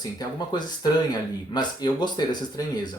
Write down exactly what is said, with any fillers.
Assim, tem alguma coisa estranha ali, mas eu gostei dessa estranheza.